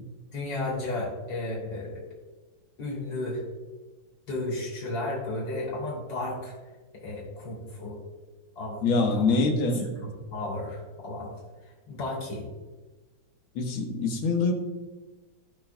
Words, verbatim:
dünyaca e, ünlü dövüşçüler böyle ama dark e, kung fu alanında Ya falan neydi? super power falan. Bucky. Hiç ismini duy